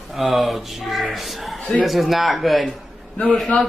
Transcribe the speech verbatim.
Oh, Jesus. See? This is not good. No, it's not.